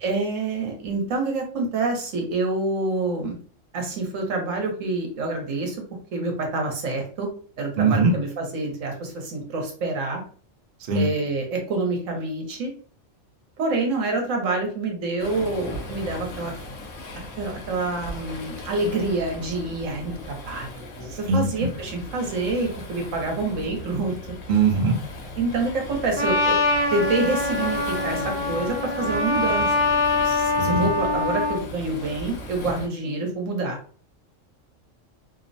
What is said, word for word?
Eh, então o que que acontece, eu assim, foi o trabalho que eu agradeço, porque meu pai estava certo, era o trabalho que eu Uhum. me fazia, entre aspas, assim, prosperar, Sim. eh, economicamente, porém não era o trabalho que me deu que me dava aquela aquela aquela hum, alegria de ir aí no trabalho. Às vezes eu Sim, fazia, sim. porque eu tinha que fazer e porque me pagavam bem e pronto. Uhum. Então o que que acontece, eu te tentei ressignificar essa coisa para fazer uma mudança. Se eu vou Sim. agora que eu ganho bem, eu guardo dinheiro, eu vou mudar.